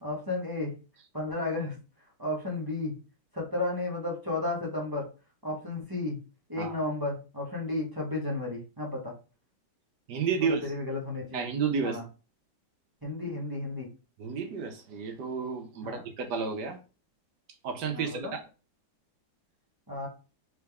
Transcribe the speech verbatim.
Option A पंद्रह अगस्त, option B सत्रह नहीं मतलब चौदह सितंबर, ऑप्शन सी एक नवंबर, ऑप्शन डी छब्बीस जनवरी। हाँ बता। हिंदी दिवस। तेरी भी गलत होनी चाहिए। हिंदू दिवस। हिंदी हिंदी हिंदी हिंदी दिवस, ये तो बड़ा दिक्कत वाला हो गया। ऑप्शन फिर से बता।